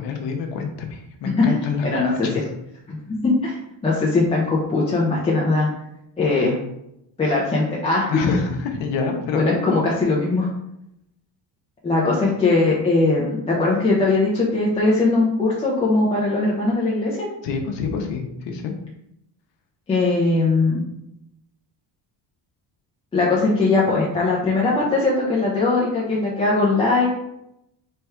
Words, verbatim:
A ver, dime, cuéntame. Me encantan las Pero no sé si, copuchas. no sé si están copuchos, más que nada eh, pelar gente. Ah, Ya, bueno, pero es como casi lo mismo. La cosa es que, eh, ¿te acuerdas que yo te había dicho que estoy haciendo un curso como para los hermanos de la iglesia? sí, pues sí, pues sí, sí sé. Eh, la cosa es que ya pues está la primera parte, ¿cierto? Que es la teórica, que es la que hago online.